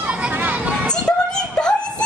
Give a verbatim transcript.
千鳥大好き。